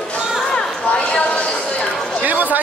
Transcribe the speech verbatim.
일 분